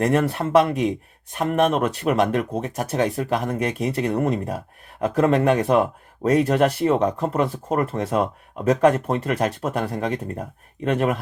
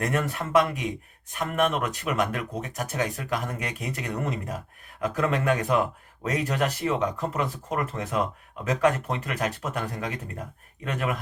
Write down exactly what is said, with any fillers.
내년 상반기 삼 나노로 칩을 만들 고객 자체가 있을까 하는 게 개인적인 의문입니다. 아, 그런 맥락에서 웨이 저자 씨이오가 컨퍼런스 콜을 통해서 몇 가지 포인트를 잘 짚었다는 생각이 듭니다. 이런 점을